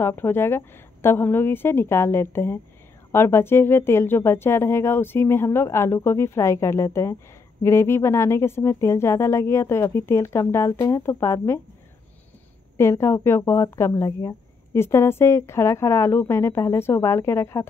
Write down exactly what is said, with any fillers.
Soft हो जाएगा तब हम लोग इसे निकाल लेते हैं। और बचे हुए तेल जो बचा रहेगा उसी में हम लोग आलू को भी फ्राई कर लेते हैं। ग्रेवी बनाने के समय तेल ज़्यादा लगेगा तो अभी तेल कम डालते हैं, तो बाद में तेल का उपयोग बहुत कम लगेगा। इस तरह से खड़ा खड़ा आलू मैंने पहले से उबाल के रखा